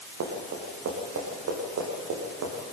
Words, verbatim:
(no speech)